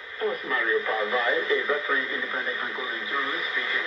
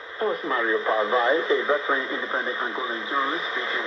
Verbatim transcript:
Host Mario Parvai, a veteran independent Angolan journalist speaking